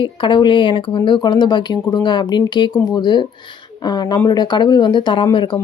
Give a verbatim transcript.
கடவுளே எனக்கு வந்து குழந்தை பாக்கியம் கொடுங்க அப்படின்னு கேட்கும்போது நம்மளோட கடவுள் வந்து தராமல் இருக்க